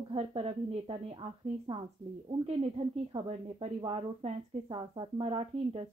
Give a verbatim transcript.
घर पर अभिनेता ने आखिरी सांस ली। उनके निधन की खबर ने परिवार और फैंस के साथ साथ मराठी इंडस्ट्री